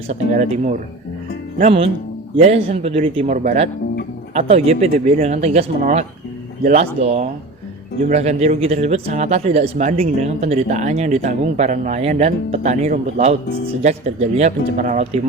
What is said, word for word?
Nusa Tenggara Timur. Namun, Yayasan Peduli Timur Barat atau Y P T B dengan tegas menolak. Jelas dong, jumlah ganti rugi tersebut sangatlah tidak sebanding dengan penderitaan yang ditanggung para nelayan dan petani rumput laut sejak terjadinya pencemaran laut timur.